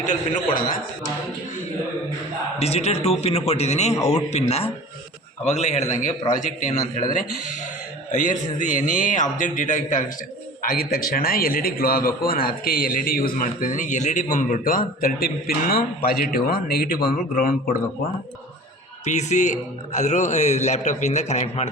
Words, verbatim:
Digital pin ಕೊಡೋಣ. Digital two pin ಕೊಟ್ಟಿದ್ದೀನಿ, out pin. ಅವಾಗಲೇ ಹೇಳ್ದಂಗೆ ಪ್ರಾಜೆಕ್ಟ್ ಏನು ಅಂತ ಹೇಳಿದ್ರೆ I R C any object detect ತಕ್ಷಣ ಆಗಿದ ತಕ್ಷಣ ಎಲ್ ಇ ಡಿ ಗ್ಲೋ ಆಗಬೇಕು. ನಾನು ಅದಕ್ಕೆ ಎಲ್ ಇ ಡಿ ಯೂಸ್ ಮಾಡ್ತಿದ್ದೀನಿ. ಎಲ್ ಇ ಡಿ ಬಂದ್ಬಿಟ್ಟು ತರ್ಟಿ ಪಿನ್ನು ಪಾಸಿಟಿವ್, ನೆಗೆಟಿವ್ ಬಂದ್ಬಿಟ್ಟು ಗ್ರೌಂಡ್ ಕೊಡಬೇಕು. ಪಿ ಸಿ ಆದರೂ ಲ್ಯಾಪ್ಟಾಪಿಂದ ಕನೆಕ್ಟ್ ಮಾಡ್ತೀನಿ.